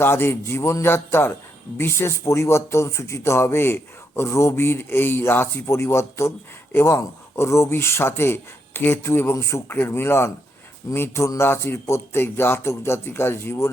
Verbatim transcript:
তাদের জীবনযাত্রার বিশেষ পরিবর্তন সূচিত হবে রবির এই রাশি পরিবর্তন এবং রবির সাথে কেতু এবং শুক্রের মিলন মিথুন রাশির প্রত্যেক জাতক জাতিকার জীবন